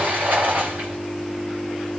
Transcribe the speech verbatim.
(no speech)